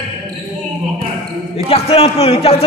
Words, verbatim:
Écartez un peu, écartez.